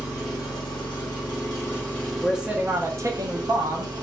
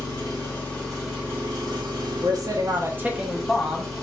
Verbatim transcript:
We're sitting on a ticking bomb.